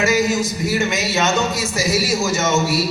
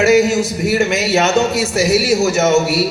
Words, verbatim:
बड़े ही उस भीड़ में यादों की सहेली हो जाओगी।